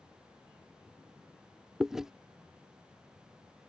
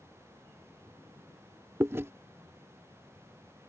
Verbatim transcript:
(no speech)